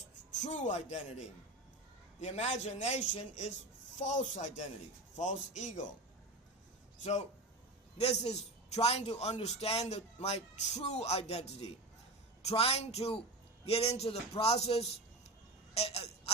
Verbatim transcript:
true identity. The imagination is false identity, false ego. So this is trying to understand the, my true identity, trying to get into the process.